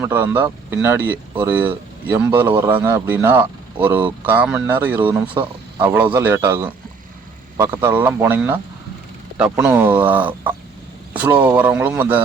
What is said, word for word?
மீட்டராக இருந்தால் பின்னாடி ஒரு எண்பதில் வர்றாங்க அப்படின்னா ஒரு கால் மணி நேரம் இருபது நிமிஷம் அவ்வளோதான் லேட் ஆகும். பக்கத்தாலெலாம் போனீங்கன்னா டப்புன்னு ஸ்லோவாக வரவங்களும் அந்த